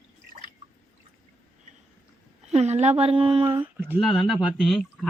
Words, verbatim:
நல்லா பாருங்க மாமா. நல்லா தாண்டா பார்த்தேன்.